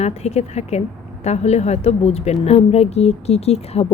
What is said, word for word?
না থেকে থাকেন তাহলে হয়তো বুঝবেন না আমরা গিয়ে কি কি খাবো।